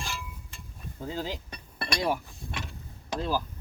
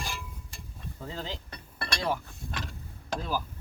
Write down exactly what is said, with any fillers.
ตัวนี้ตัวนี้ตัวนี้วะตัวนี้วะ